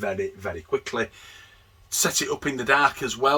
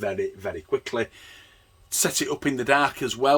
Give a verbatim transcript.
very, very quickly. Set it up in the dark as well.